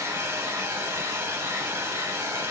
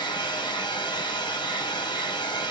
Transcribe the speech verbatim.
(no speech)